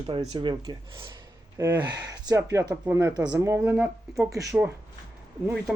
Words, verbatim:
Вважаються вилки. Ця п'ята планета замовлена поки що. Ну і там